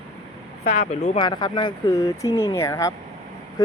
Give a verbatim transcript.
ทราบหรือรู้มานะครับนั่นก็คือที่นี่เนี่ยนะครับ